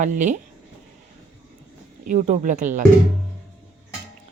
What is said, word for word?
మళ్ళీ యూట్యూబ్లోకి వెళ్ళాలి.